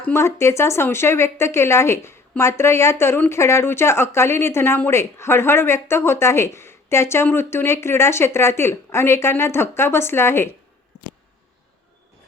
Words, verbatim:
आत्महत्येचा संशय व्यक्त केला आहे. मात्र या तरुण खेळाडूच्या अकाली निधनामुळे हळहळ व्यक्त होत आहे. त्याच्या मृत्यूने क्रीडा क्षेत्रातील अनेकांना धक्का बसला आहे.